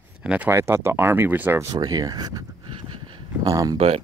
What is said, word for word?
And that's why I thought the Army reserves were here. um, but